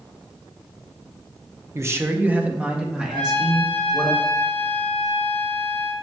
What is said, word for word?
You sure you haven't minded my asking what a